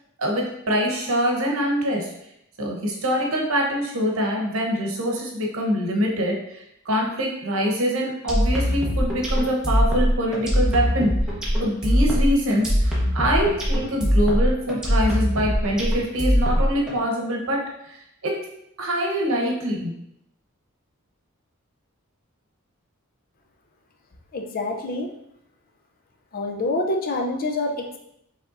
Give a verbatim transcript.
uh, with price shocks and unrest. So, historical patterns show that when resources become limited, conflict rises, and obviously, food becomes a powerful political weapon. For these reasons, I think a global food crisis by twenty fifty is not only possible but it's highly likely. Exactly. Although the challenges are